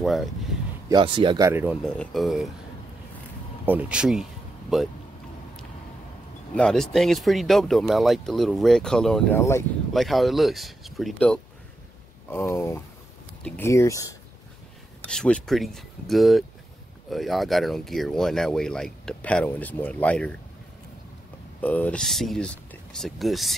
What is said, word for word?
Right, y'all see I got it on the uh on the tree, but nah, this thing is pretty dope though, man. I like the little red color on there. I like like how it looks. It's pretty dope. Um, the gears switch pretty good. Uh, y'all got it on gear one, that way like the paddling is more lighter. Uh, the seat is it's a good seat.